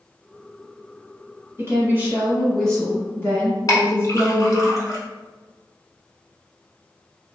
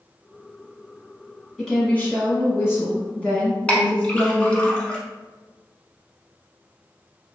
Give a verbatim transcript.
It can be shown a whistle, then, when it is blowing.